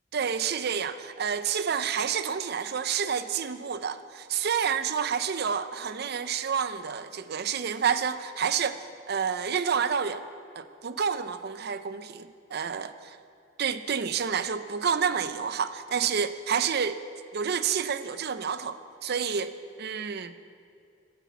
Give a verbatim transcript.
对，是这样。呃，气氛还是总体来说是在进步的，虽然说还是有很令人失望的这个事情发生，还是呃任重而道远，呃不够那么公开公平，呃对对女生来说不够那么友好，但是还是有这个气氛，有这个苗头，所以嗯。